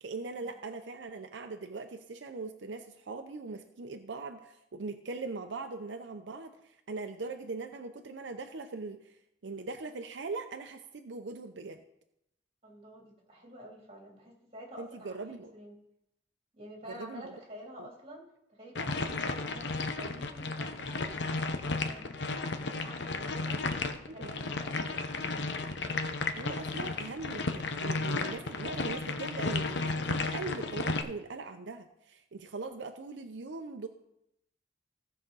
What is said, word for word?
كأن انا، لا انا فعلا انا قاعده دلوقتي في سيشن وسط ناس اصحابي وماسكين ايد بعض وبنتكلم مع بعض وبندعم بعض. انا لدرجه ان انا من كتر ما انا داخله في ال... يعني داخله في الحاله انا حسيت بوجودهم بجد. الله، دي بتبقى حلوة قوي فعلا، بحس ساعتها انتي اصلا على جربي الم... الانسان. يعني فعلا جربي عمالة الموضوع. اتخيلها اصلا. تخيلي كل الناس اللي انا بحبهم دول وماسكين ايد بعض وبيتكلموا، هتبقى حلوة قوي. هو اصلا اهم ال- ال- الناس دلوقتي الناس بتبدا القلق والتوتر والقلق عندها. انت خلاص بقى طول اليوم